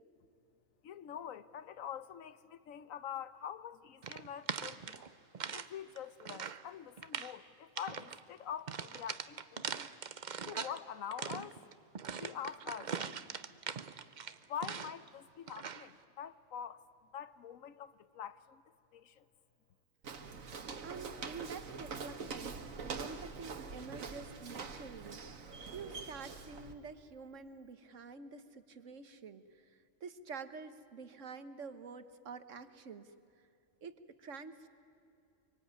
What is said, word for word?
You know it, and it also makes me think about how much easier life could be if we judge less and listen more. If I, instead of reacting quickly to what annoys us, we ask ourselves, why might this be happening? That pause, that moment of reflection is patience. And in that reflection, empathy emerges naturally. You start seeing the human behind the situation, the struggles behind the words or actions. It trans-